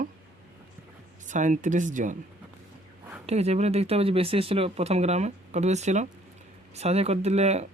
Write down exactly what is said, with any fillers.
সাঁত্রিশ জন। ঠিক আছে, এবারে দেখতে হবে যে বেশি এসেছিলো প্রথম গ্রামে, কত বেশি ছিল, সাথে কত দিলে